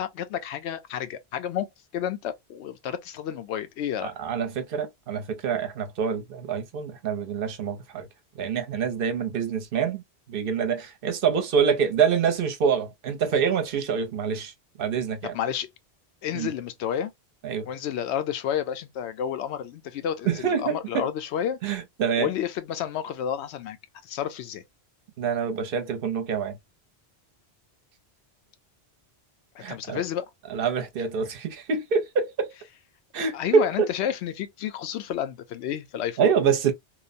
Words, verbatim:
جات لك حاجة حرجة، حاجة موقف كده أنت واضطريت تستخدم الموبايل، إيه يا ع- على فكرة على فكرة احنا بتوع ال- الايفون احنا ما بيجيلناش موقف حاجة، لان احنا ناس دايما بيزنس مان. بيجي لنا ده. اسطى بص اقول لك ايه، ده للناس اللي مش فقراء، انت فقير ما تشيلش ايفون معلش بعد اذنك طب يعني. معلش، انزل مم. لمستوايا ايوه. وانزل للأرض شوية، بلاش أنت جو القمر اللي أنت فيه دوت، انزل للقمر للأرض شوية وقول تمام. لي افرض مثلا موقف زي دوت حصل معاك هتتصرف فيه إزاي؟ ده انا ببقى شايل تليفون نوكيا معايا. أنت مستفز بقى. انا عامل احتياطاتي. أيوه، يعني أنت شايف إن في في قصور في الأند في الإيه في الأيفون. ايوه بس